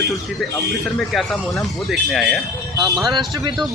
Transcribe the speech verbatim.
तुलसी से अमृतसर में क्या था मोहन, हम वो देखने आए हैं। हाँ, महाराष्ट्र में तो